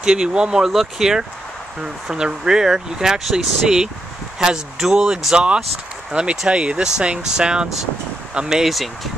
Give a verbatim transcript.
Give you one more look here from the rear. You can actually see has dual exhaust, and let me tell you, this thing sounds amazing.